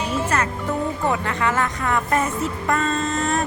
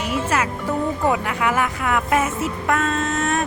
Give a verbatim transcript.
จากตู้กดนะคะราคาแปดสิบบาท